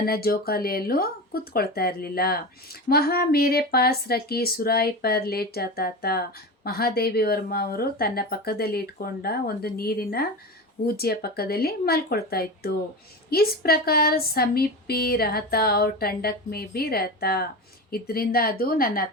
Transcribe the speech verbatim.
ನನ್ನ ಜೋಕಾಲಿಯಲ್ಲೂ ಕೂತ್ಕೊಳ್ತಾ ಇರಲಿಲ್ಲ. ವಹಾ ಮೇರೆ ಪಾಸ್ ರಖಿ ಸುರಾಯಿ ಪರ್ ಲೇಟ್ ಜಾತಾ ತಾ. ಮಹಾದೇವಿ ವರ್ಮ ಅವರು ತನ್ನ ಪಕ್ಕದಲ್ಲಿ ಇಟ್ಕೊಂಡ ಒಂದು ನೀರಿನ ಊಜಿಯ ಪಕ್ಕದಲ್ಲಿ ಮಲ್ಕೊಳ್ತಾ ಇತ್ತು. ಇಸ್ ಪ್ರಕಾರ ಸಮೀಪ್ ಬಿ ರಹತಾ ಅವ್ರ ಟಂಡಕ್ ಮೇ ಬಿ ರಹತಾ. ಇದರಿಂದ ಅದು ನನ್ನ